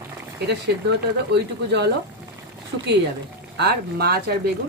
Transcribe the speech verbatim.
এটা সেদ্ধ হতে হতে ওইটুকু জলও শুকিয়ে যাবে। আর মাছ আর বেগুন